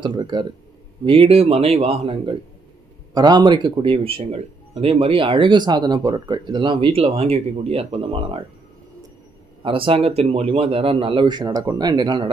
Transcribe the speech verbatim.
இருக்காரு. வீடு மனை வாகனங்கள் பராமரிக்கக்கூடிய விஷயங்கள், அதே மாதிரி அழகு சாதன பொருட்கள் இதெல்லாம் வீட்டில் வாங்கி வைக்கக்கூடிய அற்புதமான நாள். அரசாங்கத்தின் மூலிமா யாராவது நல்ல விஷயம் நடக்கும்னா இந்த நாள் நட